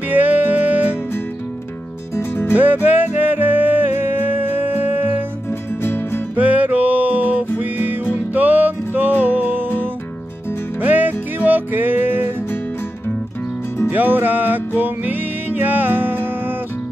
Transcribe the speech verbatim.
bien te veneré, pero fui un tonto, me equivoqué, y ahora con niñas